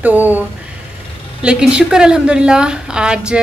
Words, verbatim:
तो लेकिन शुक्र अल्हम्दुलिल्लाह आज